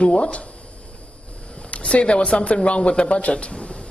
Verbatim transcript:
Do what? Say there was something wrong with the budget.